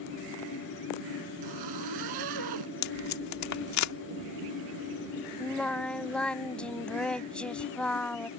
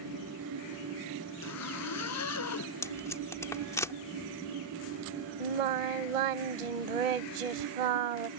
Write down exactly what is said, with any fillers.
My London Bridge is falling.